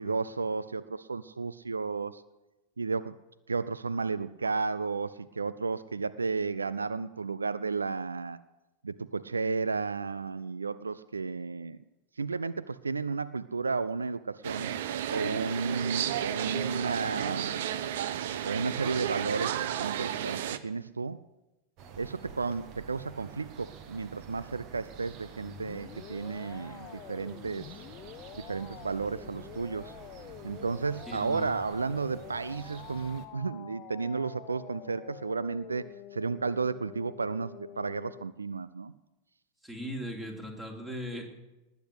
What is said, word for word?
ruidosos y otros son sucios y de o- que otros son maleducados y que otros que ya te ganaron tu lugar de la de tu cochera y otros que simplemente pues tienen una cultura o una educación pues muy distinta, ¿no? O una serie de valores distintos a los que tienes tú. Eso te, cau- te causa conflicto mientras más cerca estés de gente que tiene diferentes, diferentes valores a los tuyos. Entonces, Sí, ahora, no. hablando de países con, y teniéndolos a todos tan cerca, seguramente sería un caldo de cultivo para unas, para guerras continuas, ¿no? Sí, de que tratar de